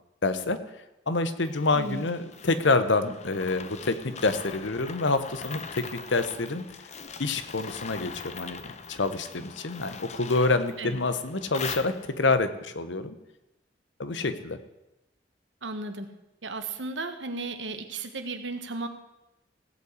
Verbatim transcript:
Dersler ama, işte, cuma günü tekrardan, eee, bu teknik dersleri görüyorum ve hafta sonu teknik derslerin iş konusuna geçiyorum, hani, çalıştığım için. Hani, okulda öğrendiklerimi Evet. aslında çalışarak tekrar etmiş oluyorum. Ya, bu şekilde. Anladım. Ya, aslında, hani, eee, ikisi de birbirini tamam